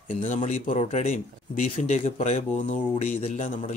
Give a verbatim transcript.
ഇന്ന് നമ്മൾ ഈ പൊറോട്ടയുടെയും ബീഫിൻ്റെയൊക്കെ പുറകെ പോകുന്നതോടുകൂടി ഇതെല്ലാം നമ്മുടെ